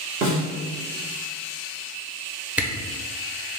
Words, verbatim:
(no speech)